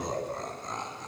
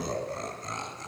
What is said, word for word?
(no speech)